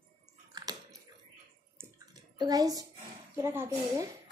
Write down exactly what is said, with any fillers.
तो गाइस पूरा खा के हो गया।